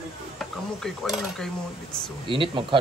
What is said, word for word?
Kamu kay kuan lang kay mo bitso. Init magka